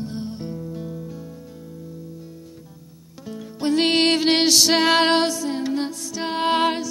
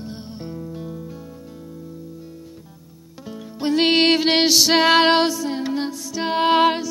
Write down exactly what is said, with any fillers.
When the evening shadows and the stars